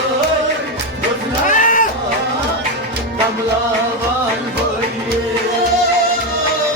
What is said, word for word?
Damla var boyu